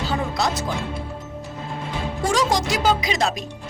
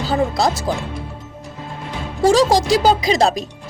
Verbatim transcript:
ভালোর কাজ করে। পুরো কর্তৃপক্ষের দাবি